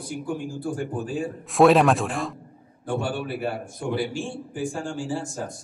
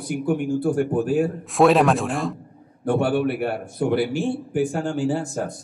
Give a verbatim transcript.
Cinco minutos de poder. Fuera Maduro. Nos va a doblegar. Sobre mí pesan amenazas.